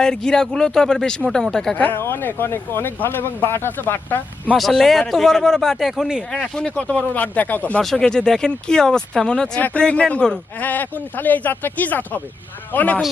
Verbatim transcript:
এর গিরাগুলো তো আবার বেশ মোটা মোটা কাকা। হ্যাঁ অনেক অনেক অনেক ভালো এবং বাট আছে, বাটটা মাশাআল্লাহ এত বড় বড় বাট এখনি এখনি কত বড় বাট দেখাও তো দর্শক। এই যে দেখেন কি অবস্থা, মনে হচ্ছে প্রেগন্যান্ট গরু। হ্যাঁ এখন তাহলে এই জাতটা কি জাত হবে, অনেক